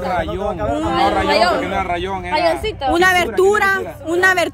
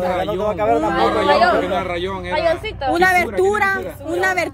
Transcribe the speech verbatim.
Rayón, no rayón, porque no era rayón, era una abertura, una abertura.